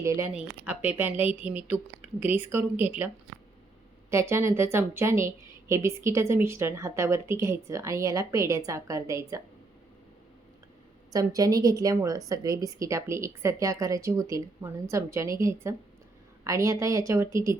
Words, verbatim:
केलेला नाही. आप्पे पॅनला इथे मी तूप ग्रीस करून घेतलं. त्याच्यानंतर चमच्याने हे बिस्किटाचं मिश्रण हातावरती घ्यायचं आणि याला पेढ्याचा आकार द्यायचा. चमच्याने घेतल्यामुळं सगळे बिस्किट आपले एकसारख्या आकाराचे होतील म्हणून चमच्याने घ्यायचं. आणि आता याच्यावरती डिझाईन